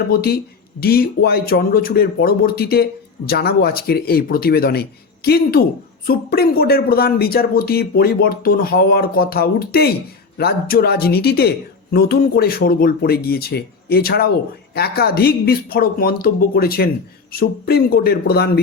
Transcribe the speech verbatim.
বিচারপতি D Y চন্দ্রচূড়ের পরবর্তীতে জানাবো আজকের এই প্রতিবেদনে। কিন্তু সুপ্রিম কোর্টের প্রধান বিচারপতি পরিবর্তন হওয়ার কথা উঠতেই রাজ্য রাজনীতিতে নতুন করে শোরগোল পড়ে গিয়েছে। এছাড়াও একাধিক বিস্ফোরক মন্তব্য করেছেন সুপ্রিম কোর্টের প্রধান